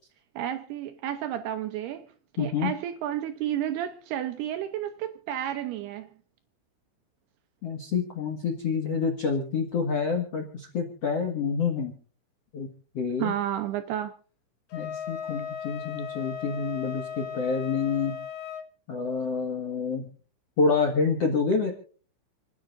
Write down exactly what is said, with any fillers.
ऐसी ऐसा बता मुझे कि हम्म। ऐसी कौन सी चीज है जो चलती है लेकिन उसके पैर नहीं है। ऐसी कौन सी चीज है जो चलती तो है बट उसके पैर नहीं है? ओके। हाँ बता। ऐसी कौन सी चीज है जो चलती है बट उसके पैर नहीं? अ, थोड़ा हिंट दोगे वे?